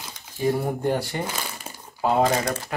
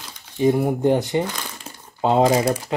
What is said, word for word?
এর মধ্যে আছে পাওয়ার অ্যাডাপ্টার।